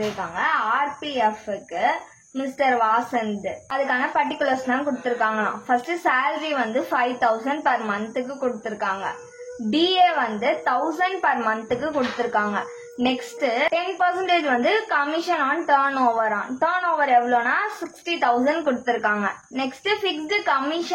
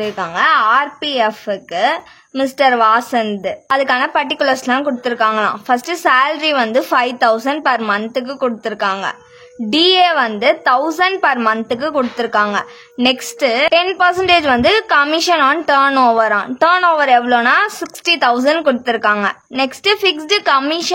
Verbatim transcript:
இருக்காங்க ஆர்பிஎஃப்க்கு மிஸ்டர் வாசந்த். அதுக்கான பர்டிகுலர்ஸ்லாம் கொடுத்துருக்காங்களாம். First salary வந்து ஃபைவ் தௌசண்ட் பர் மந்த்துக்கு கொடுத்துருக்காங்க. டிஏ வந்து தௌசண்ட் பர் மந்த்துக்கு கொடுத்துருக்காங்க. நெக்ஸ்ட் டென் பர்சன்டேஜ் வந்து commission on turn over. On turn over எவ்வளோனா சிக்ஸ்டி தௌசண்ட் கொடுத்துருக்காங்க. Next fixed commission